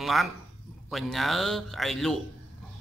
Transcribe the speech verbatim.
ngón của nhớ ai lụ